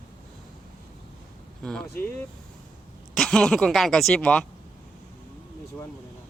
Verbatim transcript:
เก้าสิบตำบลโครงการเก้าสิบบ่มีชวนหมดเลยนะ